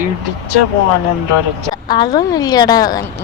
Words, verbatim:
ഇടിച്ച പോകാൻ എന്തോ അതൊന്നും ഇല്ലടാ.